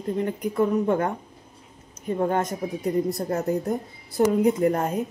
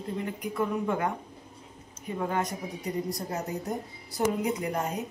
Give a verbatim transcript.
तुम्ही नक्की करून बघा। हे बघा, अशा पद्धतीने मी सगळं आता इथं सोलून घेतलेलं आहे।